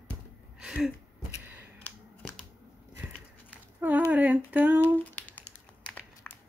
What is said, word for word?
Ora, então...